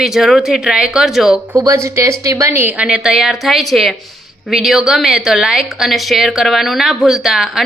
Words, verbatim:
જરૂરથી ટ્રાય કરજો, ખૂબ જ ટેસ્ટી બની અને તૈયાર થાય છે। વિડીયો ગમે તો લાઇક અને શેર કરવાનું ના ભૂલતા।